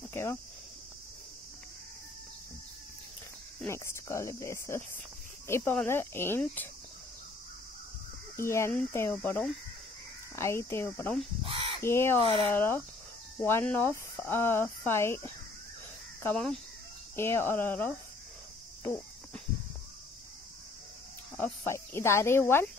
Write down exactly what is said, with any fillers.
ఓకేవా. Next curly బ్రేసஸ். இப்போ வந்து eight என் தேவைப்படும், ஐ தேவைப்படும். ARR one of five comma ARR of two of five. இது அரே ஒன்